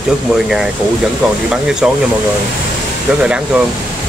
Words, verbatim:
Trước mười ngày cụ vẫn còn đi bắn vé số nha mọi người, rất là đáng thương.